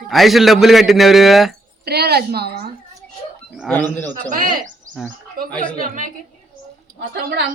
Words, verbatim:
ఐసులు డబ్బులు కట్టింది ఎవరు? ప్రియరాజ్ మామ.